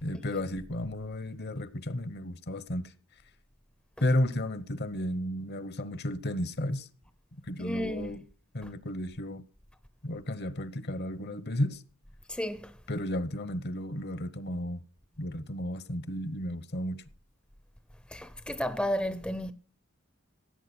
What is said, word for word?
Eh, pero así como de, de recocha me, me gusta bastante. Pero últimamente también me gusta mucho el tenis, ¿sabes? Que yo lo Mm, en el colegio lo alcancé a practicar algunas veces, sí. pero ya últimamente lo, lo he retomado, lo he retomado bastante y, y me ha gustado mucho. Es que está padre el tenis.